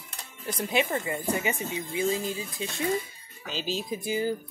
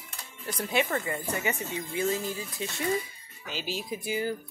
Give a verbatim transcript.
There's some paper goods. I guess if you really needed tissue, maybe you could do